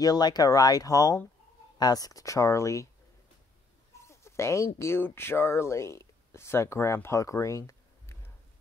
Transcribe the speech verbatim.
"You like a ride home?" asked Charlie. "Thank you, Charlie," said Grandpa Green.